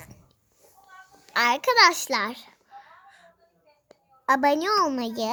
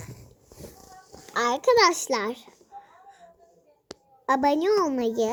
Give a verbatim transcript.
Arkadaşlar abone olmayı,